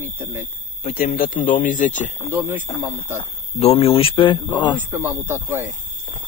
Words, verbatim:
internet. Păi te-ai mutat în două mii zece. În două mii unsprezece m-am mutat. două mii unsprezece? În două mii unsprezece m-am mutat cu aia.